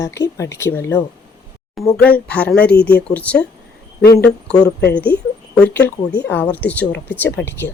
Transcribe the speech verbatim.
ാക്കി പഠിക്കുമല്ലോ. മുഗൾ ഭരണരീതിയെക്കുറിച്ച് വീണ്ടും കുറിപ്പെഴുതി ഒരിക്കൽ കൂടി ആവർത്തിച്ച് ഉറപ്പിച്ച് പഠിക്കുക.